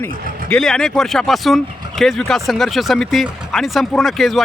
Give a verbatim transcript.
गेली अनेक वर्षापासून केज विकास संघर्ष समिती आणि संपूर्ण केज